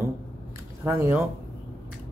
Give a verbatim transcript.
사랑해요.